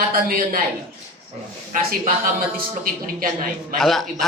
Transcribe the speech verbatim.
Atan mo yun, Nay. Kasi baka madislocate ulit yan, Nay. Ala,